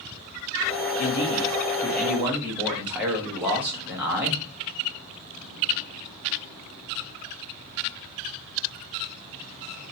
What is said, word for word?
Indeed, could anyone be more entirely lost than I?